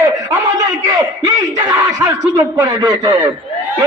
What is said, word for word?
আমাদেরকে এই জায়গায় আসার সুযোগ করে দিয়েছে।